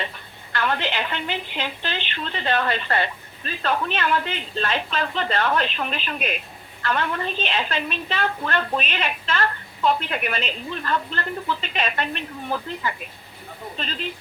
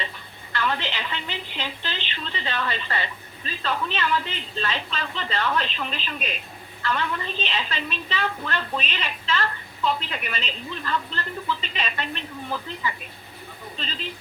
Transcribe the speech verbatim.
আমাদের অ্যাসাইনমেন্ট সেমিস্টারের শুরুতে দেওয়া হয় স্যার, যদি তখনই আমাদের লাইভ ক্লাসগুলো দেওয়া হয় সঙ্গে সঙ্গে, আমার মনে হয় কি অ্যাসাইনমেন্টটা পুরো বইয়ের একটা কপি থাকে, মানে মূল ভাবগুলো কিন্তু প্রত্যেকটা অ্যাসাইনমেন্টের মধ্যেই থাকে। তো যদি